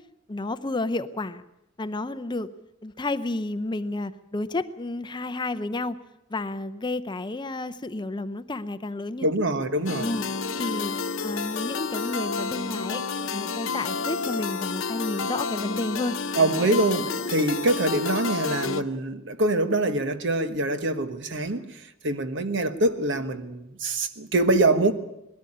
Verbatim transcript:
nó vừa hiệu quả và nó được thay vì mình, à, đối chất, ừm, hai hai với nhau và gây cái, a, sự hiểu lầm nó càng ngày càng lớn như Đúng thế. rồi, đúng rồi. Ừm, thì, ờ, những cái người mà bên ngoài ấy, người ta giải quyết cho mình và người ta nhìn rõ cái vấn đề hơn. Đồng ý luôn. Thì cái thời điểm đó nha là mình có nghĩa là lúc đó là giờ ra chơi, giờ ra chơi vào buổi sáng thì mình mới ngay lập tức là mình s kêu bây giờ muốn